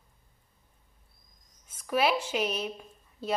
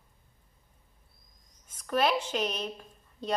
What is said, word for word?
Square shape.